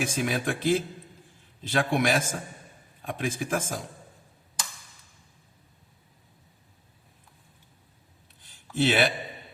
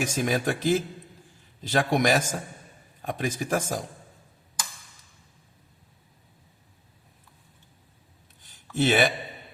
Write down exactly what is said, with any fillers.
aquecimento aqui, já começa a precipitação. E é